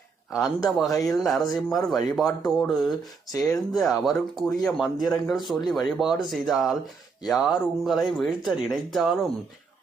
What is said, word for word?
அந்த வகையில் நரசிம்மர் வழிபாட்டோடு சேர்ந்து அவருக்குரிய மந்திரங்கள் சொல்லி வழிபாடு செய்தால் யார் உங்களை வீழ்த்த நினைத்தாலும்